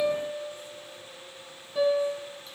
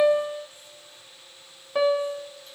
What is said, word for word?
(no speech)